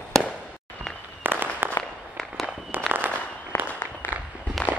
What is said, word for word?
(no speech)